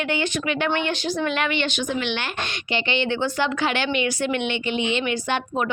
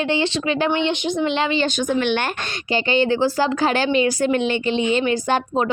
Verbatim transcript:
Yeshu Creta में यशु से मिलना है, अभी यशु से मिलना है। क्या क्या ये देखो सब खड़े हैं मेरे से मिलने के लिए, मेरे साथ फोटो